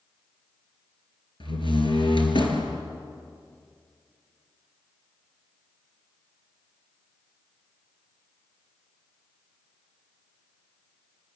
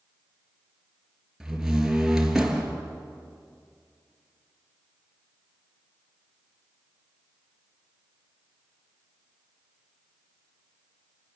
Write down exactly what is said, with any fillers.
(no speech)